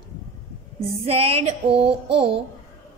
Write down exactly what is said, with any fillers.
Z O O